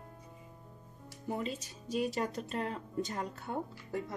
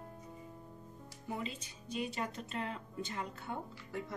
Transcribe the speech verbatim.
মরিচ যে যতটা ঝাল খাও ওইভাবে